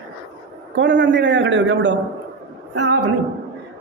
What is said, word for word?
कौन सा अंधेरा यहाँ खड़े हो गया बड़ो? आप नहीं